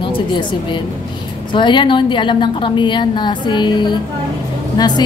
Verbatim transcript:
Si Jezebel. So ayan, no, hindi alam ng karamihan na si na si